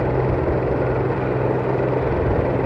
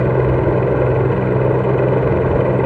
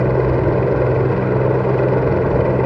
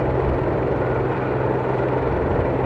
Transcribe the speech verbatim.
(no speech)